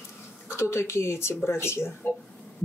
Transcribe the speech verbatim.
Кто такие эти братья?